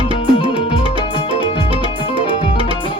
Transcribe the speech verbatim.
(no speech)